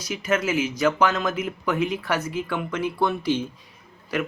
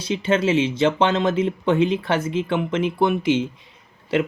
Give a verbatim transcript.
ठरलेली जपानमधील पहिली खाजगी कंपनी कोणती? तर